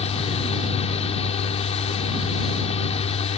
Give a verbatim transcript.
(no speech)